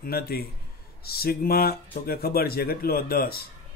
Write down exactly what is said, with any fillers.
નથી. સિગ્મા તો કે ખબર છે કેટલો, દસ.